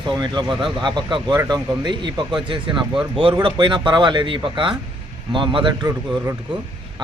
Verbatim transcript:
so ఇట్లా పోతా ఆ పక్క గోరెటొంక ఉంది, ఈ పక్క వచ్చేసి నా బోర్ బోర్ కూడా పోయినా పర్వాలేదు ఈ పక్క మా మదర్ రూట్ రూట్కు